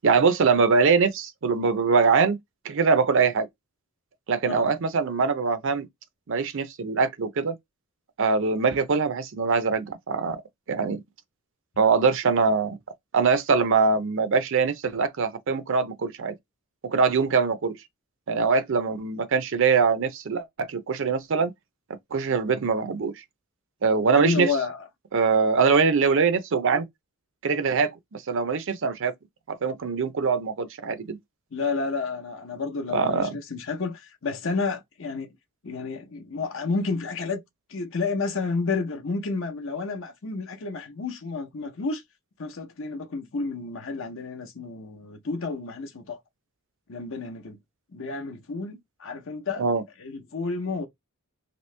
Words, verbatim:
يعني بُص لمّا بابقى ليّا نِفْس ولمّا بابقى جعان كده، كده باكل أي حاجة، لكن آه. أوقات مثلًا لمّا أنا بابقى فاهم ما ليش نِفْس للأكل وكده، آآ لمّا آجي آكلها باحس إن أنا عايز أرجّع، ف يعني ما باقدرش أنا أنا يا اسطى لمّا ما يبقاش ليّا نِفْس للأكل حرفيًا ممكن أقعد ما آكلش عادي، ممكن أقعد يوم كامل ما آكلش، يعني أوقات لمّا ما كانش ليّا نِفْس لأكل الكشري مثلًا، الكشري في البيت ما باحبوش، آآ وأنا ما ليش يعني نِفْس، هو آآ أنا لو ليّا لو ليّا نِفْس وجعان كده، كده هاكل، بس لو ما ليش نِفْس أنا مش هاكل، حرفيًا ممكن اليوم كلّه أقعد ما آكلش عادي جدًا. لا، لا، لأ، أنا أنا برضه ف لو ما ليش نِفْس مش هاكل، بس أنا يعني يعني م ممكن في أكلات ت تلاقي مثلًا برجر ممكن ما لو أنا مقفول من الأكل ما احبوش وما ما آكلوش، وفي نفس الوقت تلاقيني باكل فول من محل عندنا هنا اسمه توتة ومحل اسمه طقّة، جنبنا هنا كده، بيعمل فول عارف أنت آه. الفول موت.